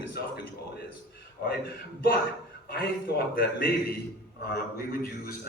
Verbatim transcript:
self-control is. All right? But I thought that maybe uh, we would use